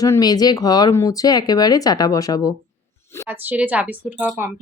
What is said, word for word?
মেজে ঘর মুছে একেবারে চাটা বসাবো। কাজ সেরে চা বিস্কুট খাওয়া কমপ্লিট।